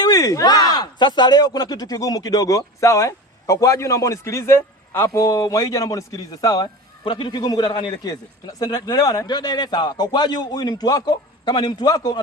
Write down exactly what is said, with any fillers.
Sasa leo kuna kitu kigumu kidogo, sawa eh? Kakwaji naomba unisikilize. Hapo Mwaija naomba unisikilize, sawa eh? Kuna kitu kigumu nataka nielekeze. Tunaelewana? Ndio, naelewa. Sawa. Kakwaji huyu ni mtu wako, kama ni mtu wako